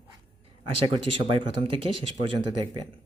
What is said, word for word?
আশা করছি সবাই প্রথম থেকে শেষ পর্যন্ত দেখবেন।